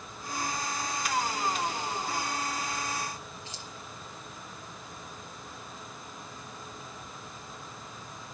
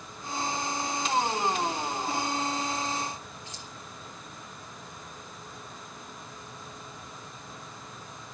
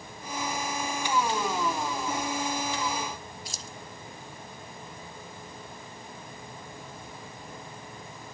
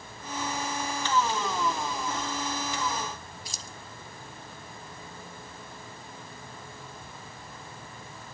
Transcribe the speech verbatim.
(no speech)